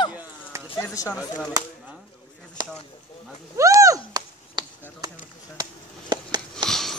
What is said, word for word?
לפי איזה שעון עושים עליו? מה? לפי איזה שעון? מה זה?